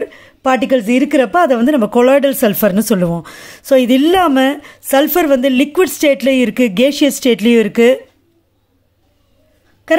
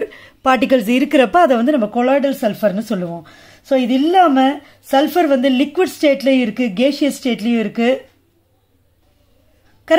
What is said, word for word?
Particles இருக்கிறப்ப அதை வந்து நம்ம கொலாய்டல் சல்ஃபர்னு சொல்லுவோம். ஸோ இது இல்லாமல் சல்ஃபர் வந்து லிக்விட் ஸ்டேட்லேயும் இருக்குது, கேஷியஸ் ஸ்டேட்லேயும் இருக்குது.